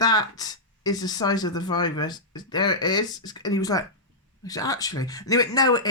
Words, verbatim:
that is the size of the virus. There it is. And he was like, is it actually? And he went, no, it